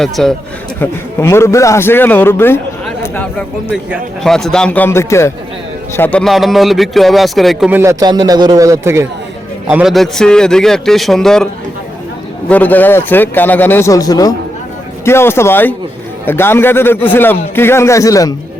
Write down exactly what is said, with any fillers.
আচ্ছা মুরব্বীরা হাসে কেন মুরব্বী? আচ্ছা দাম কম দেখে সাতান্ন আটান্ন হলে বিক্রি হবে আজকের এই কুমিল্লা চান্দিনা গরু বাজার থেকে। আমরা দেখছি এদিকে একটি সুন্দর গরু দেখা যাচ্ছে, কানাকানি চলছিল। কি অবস্থা ভাই? গান গাইতে দেখতেছিলাম, কি গান গাইছিলেন?